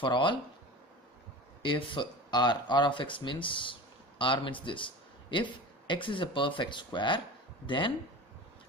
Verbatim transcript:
for all, if R, R of x means, R means this, if x is a perfect square, then